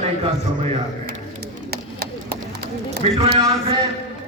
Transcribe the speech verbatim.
का समय आ गया। मित्रों, यहाँ से